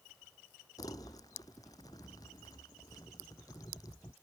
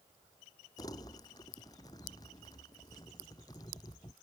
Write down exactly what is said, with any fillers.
(no speech)